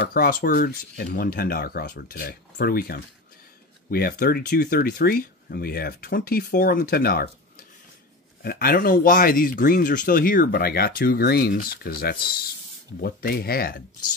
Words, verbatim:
crosswords and one ten dollar crossword today for the weekend. We have thirty-two, thirty-three, and we have twenty-four on the ten dollar. And I don't know why these greens are still here, but I got two greens because that's what they had.